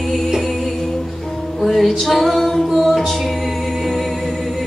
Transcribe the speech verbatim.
伪装过去。